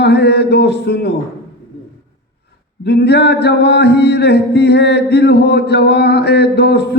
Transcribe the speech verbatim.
है दोस्त सुनो, दुनिया जवां ही रहती है, दिल हो जवां ए दोस्त।